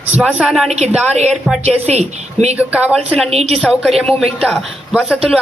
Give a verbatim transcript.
శ్మశానానికి దారి ఏర్పాటు చేసి మీకు కావాల్సిన నీటి సౌకర్యము మిగతా వసతులు